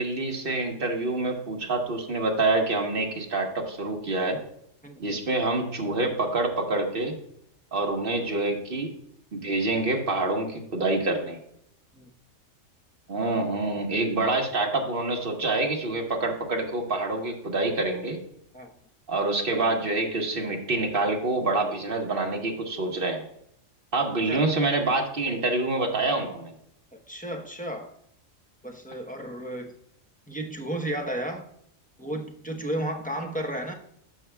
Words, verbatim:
दिल्ली से इंटरव्यू में पूछा तो उसने बताया कि हमने एक स्टार्टअप शुरू किया है जिसमें हम चूहे पकड़ पकड़ के और उन्हें जो है कि भेजेंगे पहाड़ों की खुदाई करने। हम्म हम्म एक बड़ा स्टार्टअप उन्होंने सोचा है कि चूहे पकड़ पकड़ के वो पहाड़ों की खुदाई करेंगे और उसके बाद जो है कि उससे मिट्टी निकाल के वो बड़ा बिजनेस बनाने की कुछ सोच रहे हैं। आप बिल्लियों से मैंने बात की, इंटरव्यू में बताया उन्होंने। अच्छा अच्छा बस। और ये चूहों से याद आया, वो जो चूहे वहां काम कर रहे हैं ना,